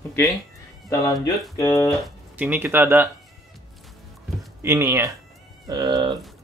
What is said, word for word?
Oke, kita lanjut ke sini. Kita ada ini ya, uh,